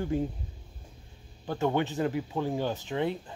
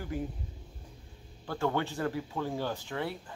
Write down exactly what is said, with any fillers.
But the winch is going to be pulling uh, straight.